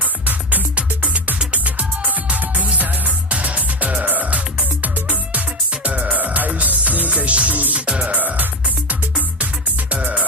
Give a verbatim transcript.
(no speech)